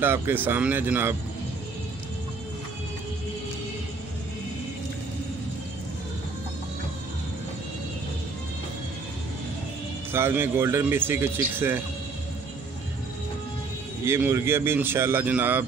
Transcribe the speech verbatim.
आपके सामने जनाब साथ में गोल्डन बीसी के चिक्स हैं। ये मुर्गियाँ भी इंशाल्लाह जनाब